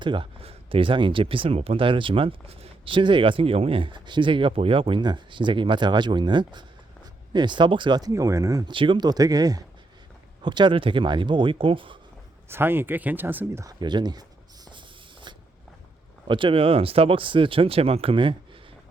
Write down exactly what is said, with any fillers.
아파트가 더 이상 이제 빛을 못 본다 이러지만, 신세계 같은 경우에 신세계가 보유하고 있는, 신세계 이마트가 가지고 있는 예, 스타벅스 같은 경우에는 지금도 되게 흑자를 되게 많이 보고 있고 상황이 꽤 괜찮습니다. 여전히 어쩌면 스타벅스 전체만큼의